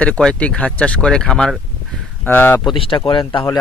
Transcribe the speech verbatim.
কয়েকটি ঘাস চাষ করে খামার প্রতিষ্ঠা করেন তাহলে